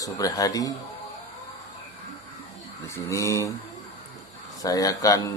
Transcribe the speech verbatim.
Suprihadi. Di sini saya akan